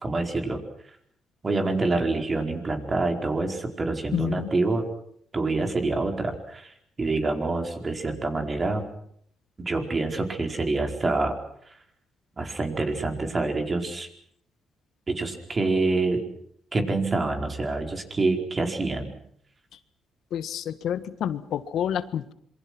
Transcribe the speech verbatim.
¿cómo decirlo? Obviamente la religión implantada y todo esto, pero siendo un nativo, tu vida sería otra. Y digamos, de cierta manera, yo pienso que sería hasta, hasta interesante saber ellos, ellos qué, qué pensaban, o sea, ellos qué, qué hacían. Pues hay que ver que tampoco la cultura